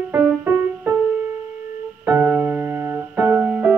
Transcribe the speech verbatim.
(no speech)